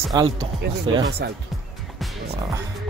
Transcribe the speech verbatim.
Alto. Eso es lo más alto. Wow.